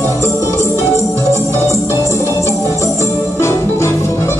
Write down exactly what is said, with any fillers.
(no speech)